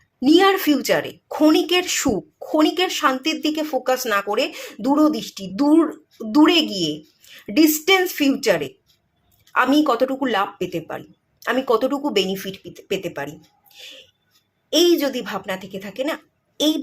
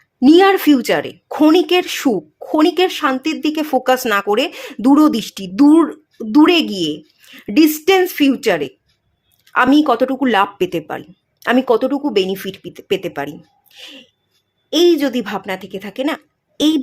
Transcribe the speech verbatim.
near ফিউচারে ক্ষণিকের সুখ, ক্ষণিকের শান্তির দিকে ফোকাস না করে দূরদৃষ্টি, দূর দূরে গিয়ে ডিস্টেন্স ফিউচারে আমি কতটুকু লাভ পেতে পারি, আমি কতটুকু বেনিফিট পেতে পারি, এই যদি ভাবনা থেকে থাকে না, এই